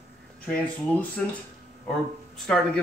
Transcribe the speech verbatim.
translucent or starting to get